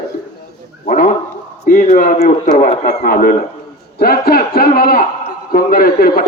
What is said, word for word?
म्हणून तीन वेळा मी उत्तर भारतात आलेलो. चल चल चल मला सुंदर येते.